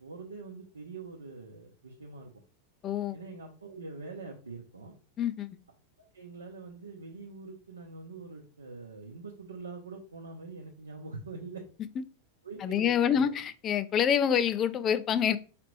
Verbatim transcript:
போறதே வந்து பெரிய ஒரு விஷயமா இருக்கும். ஓ! ஏன்னா எங்க அப்பாவுடைய வேலை அப்படி இருக்கும். ம்ஹ்ம். எங்களால வந்து வெளியூருக்கு நாங்க வந்து ஒரு அ இன்ப சுற்றுலா கூட போன மாரி எனக்கு ஞாபகம் இல்ல. போயிருக்க அதிக மாட்டோம். என் குலதெய்வம் கோயிலுக்கு கூட்டு போயிருப்பாங்க.